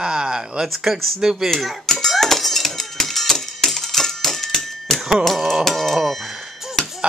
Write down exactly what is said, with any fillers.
Let's cook Snoopy. Oh.